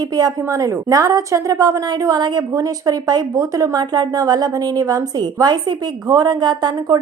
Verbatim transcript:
TDP అభిమానులు నారా చంద్రబాబు నాయుడు అలాగే భువనేశ్వరిపై బూతులు మాట్లాడిన వల్లభనేని వంశీ వైసీపీ ఘోరంగా తను కూడా